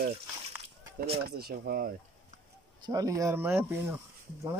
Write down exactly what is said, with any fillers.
चलो ऐसे शफा है चल यार मैं पीना